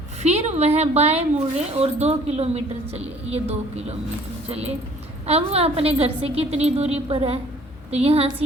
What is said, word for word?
फिर वह बाएं मुड़े और दो किलोमीटर चले। ये दो किलोमीटर चले। अब वह अपने घर से कितनी दूरी पर है, तो यहाँ से